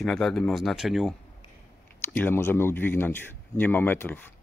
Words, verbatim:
nadalnym oznaczeniu, ile możemy udźwignąć. Nie ma metrów.